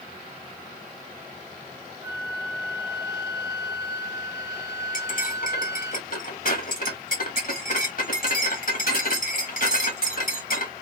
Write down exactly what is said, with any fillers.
(no speech)